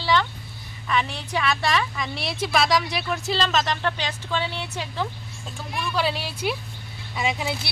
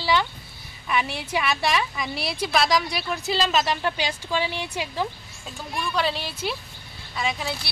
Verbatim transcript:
নিলাম আর নিয়েছি আদা আর নিয়েছি বাদাম যে করছিলাম বাদামটা পেস্ট করে নিয়েছি একদম একদম গুঁড়ো করে নিয়েছি আর এখানে